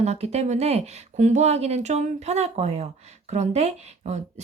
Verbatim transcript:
놨기 때문에 공부하기는 좀 편할 거예요. 그런데 어,